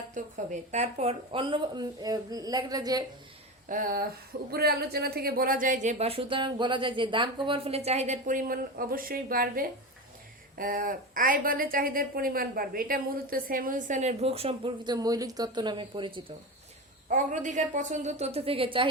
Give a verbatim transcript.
মারাত্মক হবে। তারপর অন্য লেখাটা যে উপরের আলোচনা থেকে বলা যায় যে বা সুতরাং বলা যায় যে দাম কমার ফলে চাহিদার পরিমাণ অবশ্যই বাড়বে, আয় বাড়লে চাহিদার পরিমাণ বাড়বে। এটা মূলত স্যামুয়েলসনের ভোগ সম্পর্কিত মৌলিক তত্ত্ব নামে পরিচিত। অগ্রাধিকার পছন্দ তথ্য থেকে চাহিদা